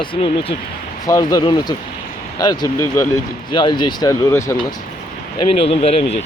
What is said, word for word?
unutup, farzları unutup her türlü böyle cahilce işlerle uğraşanlar emin olun veremeyecek.